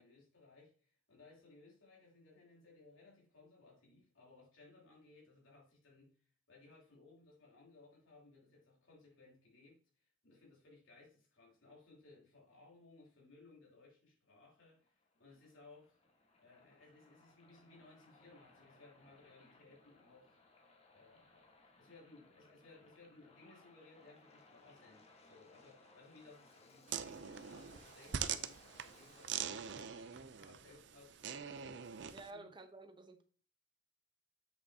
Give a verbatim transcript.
in Österreich. Und da ist so, die Österreicher sind ja tendenziell relativ konservativ, aber was Gendern angeht, also da hat sich dann, weil die halt von oben das mal angeordnet haben, wird das jetzt auch konsequent gelebt. Und ich finde das völlig geisteskrank. Es ist eine absolute Verarmung und Vermüllung der deutschen Sprache. Und es ist auch, äh, es, ist, es ist wie ein bisschen wie neunzehnhundertvierundneunzig. Es werden halt Realitäten auch, äh, es, werden, es, es, werden, es werden Dinge suggeriert, die einfach nicht wahr sind. So, also, also wie das, ja, du kannst sagen, du bist ein